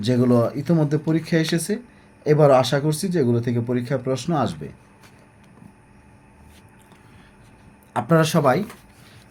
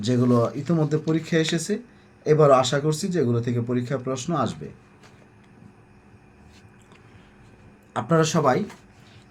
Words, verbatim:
যেগুলো ইতিমধ্যে পরীক্ষা এসেছে, এবারও আশা করছি যে এগুলো থেকে পরীক্ষার প্রশ্ন আসবে। আপনারা সবাই